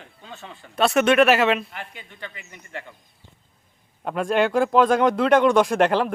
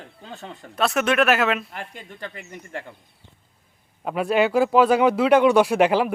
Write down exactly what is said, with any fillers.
কোনো সমস্যা নেই। আজকে দুইটা দেখাবেন? আজকে দুইটা প্রেগন্যান্সি দেখাবো। আপনার জায়গা করে পর জায়গা দুইটা করে দর্শক দেখালাম।